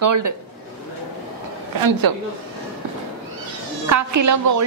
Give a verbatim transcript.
gold കാണിച്ചോ കാ kilo gold